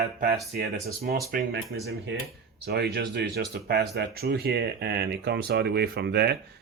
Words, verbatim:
passed here. There's a small spring mechanism here. So all you just do is just to pass that through here, and it comes all the way from there.